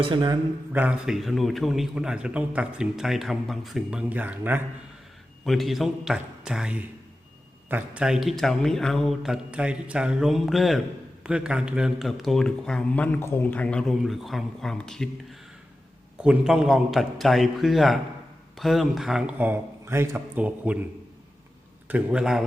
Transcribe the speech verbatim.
เพราะฉะนั้นราศีธนูช่วงนี้คุณอาจจะต้องตัดสินใจทำบางสิ่งบางอย่างนะบางทีต้องตัดใจตัดใจที่จะไม่เอาตัดใจที่จะล้มเลิกเพื่อการเจริญเติบโตหรือความมั่นคงทางอารมณ์หรือความความคิดคุณต้องลองตัดใจเพื่อเพิ่มทางออกให้กับตัวคุณถึงเวลา